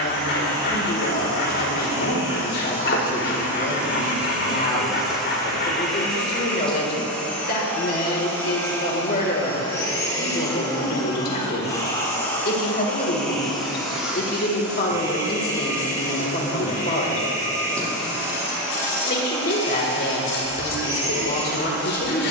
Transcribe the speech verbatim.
Quindi allora effettivamente diciamo che, ehm, ne hai delle decisioni oggi that man is a murderer. You don't know what he would have done if you had believed, if you didn't follow your instincts and didn't come from the forest. Makes you think that, uh, instincts can evolve to much.